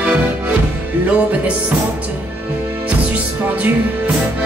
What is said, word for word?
L'aube naissante, suspendue